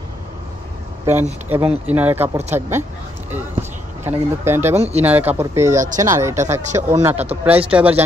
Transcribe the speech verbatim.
Pant এবং ইনারের কাপড় থাকবে। এখানে কিন্তু প্যান্ট এবং ইনারের কাপড় পেয়ে যাচ্ছেন, আর এটা থাকছে ওড়নাটা। তো প্রাইসটা এবার